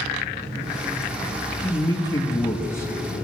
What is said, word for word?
Meeting Woods.